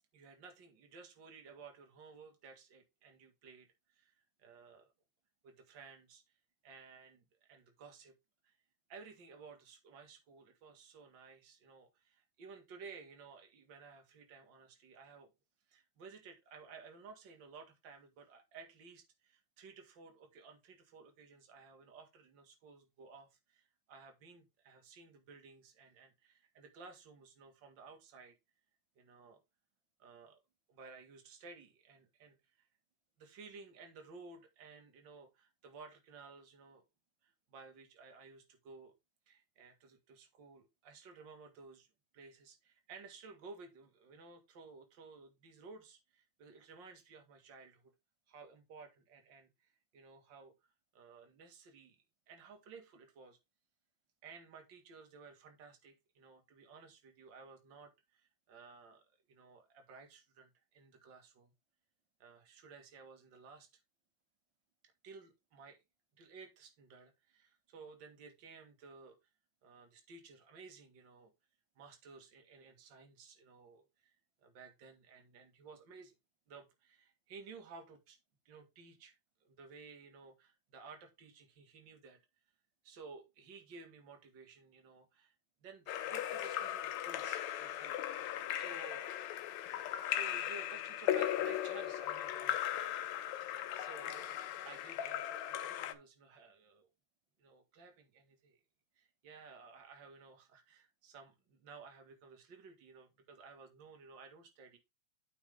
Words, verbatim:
You had nothing. You just worried about your homework. That's it. And you played uh, with the friends and and the gossip. Everything about the, sc- my school. It was so nice. You know, even today. You know, when I have free time, honestly, I have visited. I I, I will not say, you know, a lot of times, but at least three to four. Okay, on three to four occasions, I have, you know, after, you know, schools go off, I have been. I have seen the buildings and and and the classrooms. You know, from the outside. You know, uh, where I used to study, and and the feeling and the road, and, you know, the water canals, you know, by which I, I used to go and to, to school. I still remember those places, and I still go with, you know, through through these roads, because it reminds me of my childhood, how important, and and you know, how uh, necessary and how playful it was. And my teachers, they were fantastic. You know, to be honest with you, I was not uh, you know, a bright student in the classroom. Uh, should I say I was in the last till my till eighth standard. So then there came the uh, this teacher, amazing, you know, masters in, in, in science, you know, uh, back then, and and he was amazing. The He knew how to, you know, teach the way, you know, the art of teaching. He, he knew that. So he gave me motivation, you know. Then he he was teaching the quiz. So so he was questions from by, by chance I knew the answer. So I gave the answer, and everybody was, you know, ha- uh, you know, clapping and he say, "Yeah, I, I have, you know, some now I have become a celebrity, you know, because I was known, you know, I don't study.